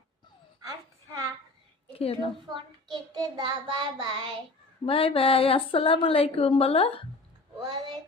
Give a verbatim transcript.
আচ্ছা একটু ফোন কেটে দাও বাই বাই বাই বাই আসসালামু আলাইকুম বলো ওয়া